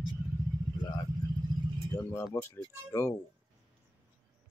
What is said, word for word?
vlog. Yun mga boss, let's go.